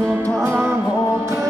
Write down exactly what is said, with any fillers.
방어까지